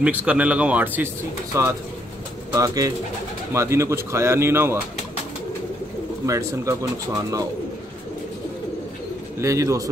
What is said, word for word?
Mix करने लगा हूँ आठ सी साथ, ताकि मादी ने कुछ खाया नहीं ना हुआ, मेडिसिन का कोई नुकसान ना हो। ले जी दोस्तों,